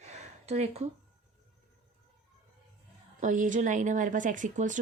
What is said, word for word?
तो देखो, और ये जो लाइन हमारे पास एक्स इक्वल्स